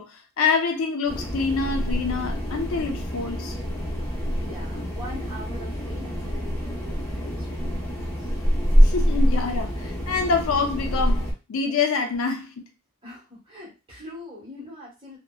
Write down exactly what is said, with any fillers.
Everything looks cleaner, greener until it folds. Yeah, one hour of free accelerator goes really fast. Yeah, yeah. And the frogs become D Js at night. True, you know, I've seen